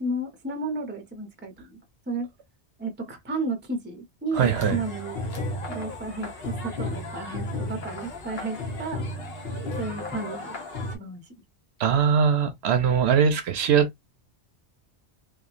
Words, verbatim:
シナモンロールが一番近いと思う。それえっとパンの生地にシナモンがいっぱい入って砂糖がいっぱい入ってバターがいっぱい入ったそういうパンが一番美味しい。ああ、あの、あれですか、シア